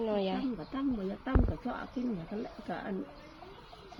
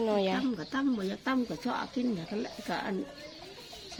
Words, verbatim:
ตั้มกับตั้มบ่อยากตั้มกับชอบกินแต่ก็ก็อัน